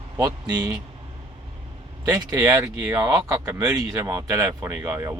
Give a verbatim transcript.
vot nii. Tehke järgi ja hakake mölisema telefoniga ja